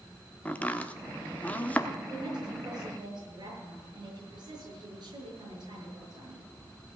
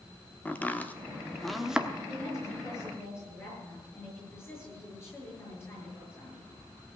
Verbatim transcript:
It is because of most data, and it processes virtually unlimited data.